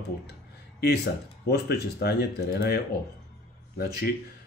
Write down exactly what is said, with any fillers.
puta. I sad, postojeće stanje terena je ovo. Znači,